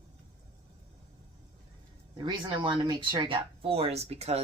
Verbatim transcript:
The reason I wanted to make sure I got four is because